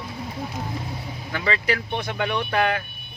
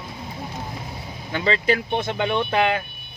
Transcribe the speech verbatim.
Number ten po sa balota.